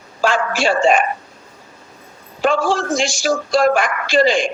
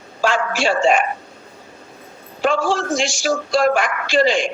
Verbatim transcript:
ବାଧ୍ୟତା। ପ୍ରଭୁ ଯୀଶୁଙ୍କ ବାକ୍ୟରେ